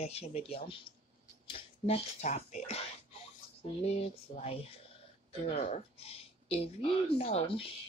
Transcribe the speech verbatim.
reaction video. Next topic. Lives life. Girl, if you know